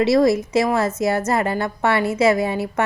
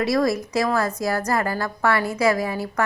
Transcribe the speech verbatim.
होईल तेव्हाच या झाडांना पाणी द्यावे आणि